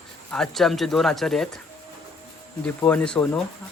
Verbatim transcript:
आजचे आमचे दोन आचार्य आहेत, दीपू आणि सोनू.